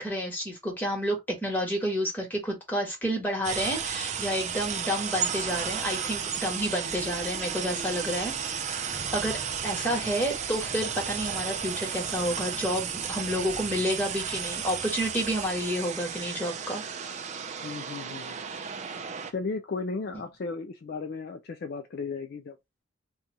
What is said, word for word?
रहे हैं इस चीज़ को, क्या हम लोग टेक्नोलॉजी का यूज़ करके खुद का स्किल बढ़ा रहे हैं या एकदम डम बनते जा रहे हैं। आई थिंक डम ही बनते जा रहे हैं, मेरे को जैसा लग रहा है। अगर ऐसा है तो फिर पता नहीं हमारा फ्यूचर कैसा होगा, जॉब हम लोगों को मिलेगा भी कि नहीं, अपॉर्चुनिटी भी हमारे लिए होगा कि नहीं जॉब का। हम्म, हम्म, हम्म। चलिए कोई नहीं, आपसे इस बारे में अच्छे से बात करी जाएगी जब